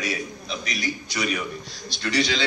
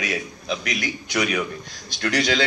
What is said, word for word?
अब भी ली चोरी हो गई। स्टूडियो चले